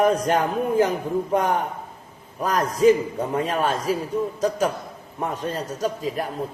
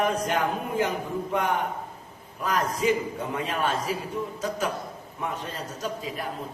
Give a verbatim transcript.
Jamu yang berupa lazim, namanya lazim itu tetap, maksudnya tetap tidak mutlak.